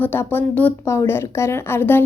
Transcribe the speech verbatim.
होत आपण दूध पावडर, कारण अर्धा